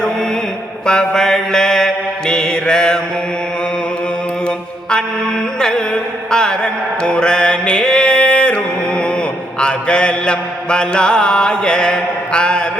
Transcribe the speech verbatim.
பவள நிறமும் அண்ணல் அரண்புற நேரும் அகலம் வலாய அர